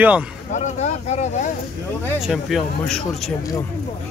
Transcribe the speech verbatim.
Çempiyon. Çempiyon, mashhur çempiyon.